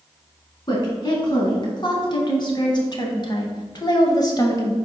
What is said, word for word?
Quick, Aunt Chloe, a cloth dipped in spirits of turpentine to lay over the stomach and